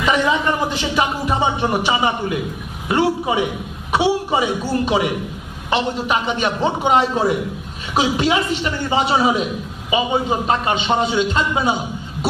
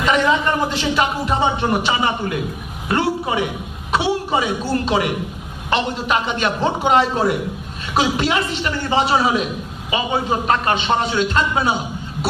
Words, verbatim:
তারা এলাকার মধ্যে সে টাকা উঠাবার জন্য চাঁদা তুলে, লুট করে, খুন করে, গুম করে, অবৈধ টাকা দিয়ে ভোট ক্রয় করে। কিন্তু পিআর সিস্টেমে নির্বাচন হলে অবৈধ টাকার সরাসরি থাকবে না,